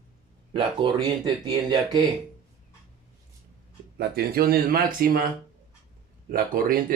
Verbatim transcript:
la corriente tiende a ¿qué? La tensión es máxima, la corriente